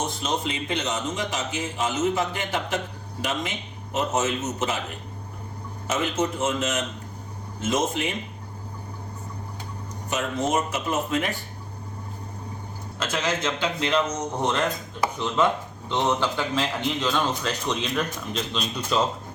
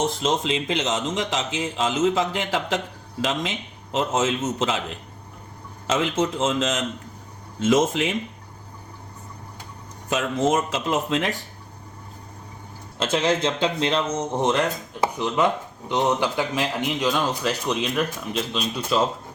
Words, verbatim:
Slow flame पे लगा दूंगा ताकि आलू भी पक जाए तब तक दम में और ऑयल भी ऊपर आ जाए। I will put on low flame for more couple of minutes. अच्छा गाइस, जब तक मेरा वो हो रहा है शोरबा तो तब तक मैं अनियन जो है ना वो fresh coriander I am just going to chop